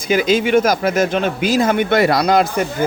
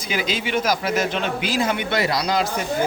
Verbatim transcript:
আজকের এই ভিডিওতে আপনাদের জন্য বিন হামিদ ভাই রানার্সের